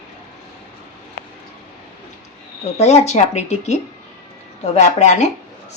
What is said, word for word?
તો તૈયાર છે આપણી ટિક્કી. તો હવે આપણે આને